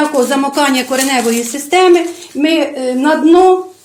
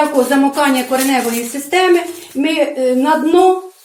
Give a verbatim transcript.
Замокання кореневої системи ми на дно